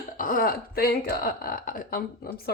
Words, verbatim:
I think I, I, I'm, I'm sorry.